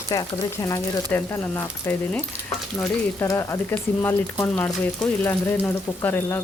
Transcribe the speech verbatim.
ಅಷ್ಟೇ ಹಾಕಿದ್ರೆ ಚೆನ್ನಾಗಿರುತ್ತೆ ಅಂತ ನಾನು ಹಾಕ್ತಾಯಿದ್ದೀನಿ ನೋಡಿ. ಈ ಥರ ಅದಕ್ಕೆ ಸಿಮ್ಮಲ್ಲಿ ಇಟ್ಕೊಂಡು ಮಾಡಬೇಕು, ಇಲ್ಲಾಂದರೆ ನೋಡಿ ಕುಕ್ಕರ್ ಎಲ್ಲ